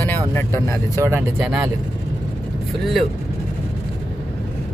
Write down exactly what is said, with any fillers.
ఉన్నట్టున్నది చూడండి జనాలు ఫుల్.